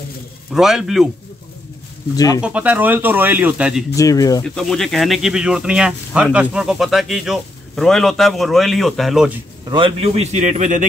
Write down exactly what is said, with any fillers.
Royal blue जी, आपको पता है रॉयल तो रॉयल ही होता है जी। जी भैया, ये तो मुझे कहने की भी जरूरत नहीं है, हर कस्टमर को पता है कि जो रॉयल होता है वो रॉयल ही होता है। लो जी, रॉयल ब्लू भी इसी रेट में दे देंगे।